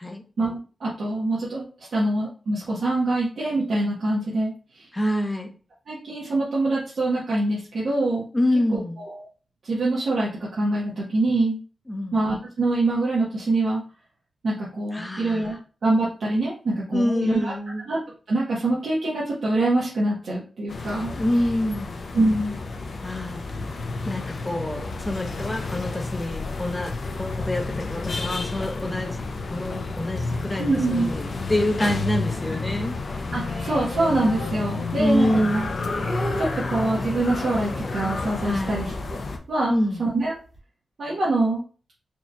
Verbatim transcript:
はい。ま、あと、もうちょっと下の息子さんがいてみたいな感じで。はい。最近その友達と仲いいんですけど、う結構ん。こう、自分の将来とか考えた時に、うん。まあ、私の今ぐらいの年には、なんかこう、色々ああ。頑張ったりね、なんかうこう、色々あったんん。だなと思った、なんかその経験がちょっと羨ましくなっちゃうっていうか。うん。うん。ああ、なんかこう、その人はこの年にこんなこことやってたけど、私も、あ、そう同じこの同じくらいの年うんうん。にっていう感じなんですよね。あ、そう、そうなんですよ。うで、なんかこん。う、ちょっとこう自分の将来とか想像したはい。りして、まあ、うん。そのね、ま、今の